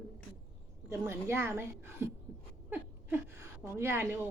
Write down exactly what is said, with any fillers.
จะเหมือนย่าไหมของย่าเนี่ย